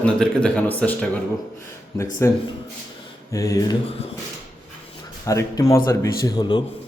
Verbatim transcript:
আপনাদেরকে দেখানোর চেষ্টা করব। দেখছেন এই হলো আরেকটি মজার বিষয় হলো